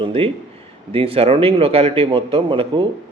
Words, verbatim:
ఉంది. దీని surrounding locality మొత్తం మనకు